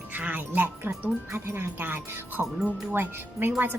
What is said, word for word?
ทายและกระตุ้นพัฒนาการของลูกด้วยไม่ว่าจะ